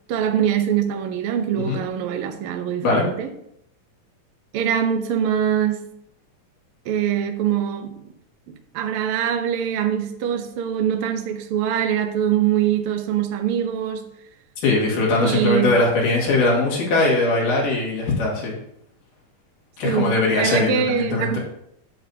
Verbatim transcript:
toda la comunidad de swing estaba unida, aunque luego uh-huh. cada uno bailase algo diferente. Vale. Era mucho más eh, como agradable, amistoso, no tan sexual, era todo muy, todos somos amigos. Sí, disfrutando y... simplemente de la experiencia y de la música y de bailar y ya está, sí. Que sí, es como debería ser, evidentemente.